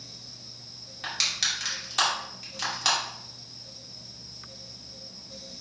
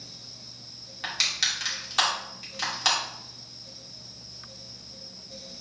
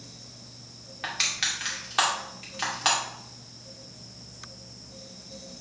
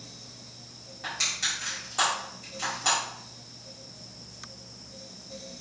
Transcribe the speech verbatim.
(no speech)